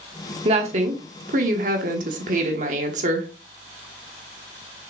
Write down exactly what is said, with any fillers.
Nothing, for you have anticipated my answer.